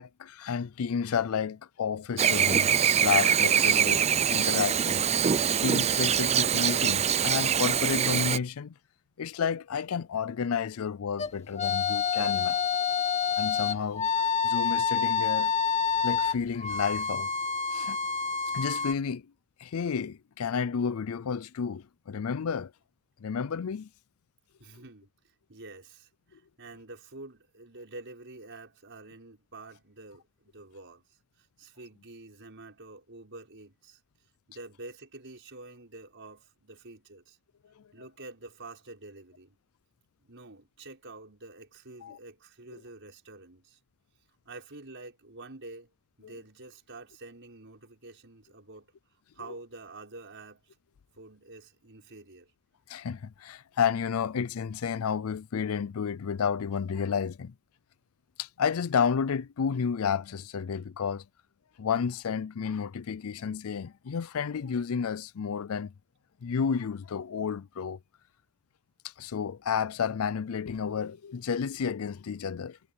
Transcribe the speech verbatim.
and teams are like office events, lab get-togethers, interactions, team-specific meetings, and corporate domination. It's like I can organize your work better than you can imagine. And somehow, Zoom is sitting there, like feeling life out. Just maybe, hey, can I do a video calls too? Remember? Remember me? Yes, and the food the delivery apps are in part the the wars. Swiggy, Zomato, Uber Eats. They're basically showing the off the features. Look at the faster delivery. No, check out the exclusive, exclusive restaurants. I feel like one day they'll just start sending notifications about how the other apps food is inferior. And you know, it's insane how we feed into it without even realizing. I just downloaded two new apps yesterday because one sent me notification saying your friend is using us more than you use the old bro. So apps are manipulating our jealousy against each other.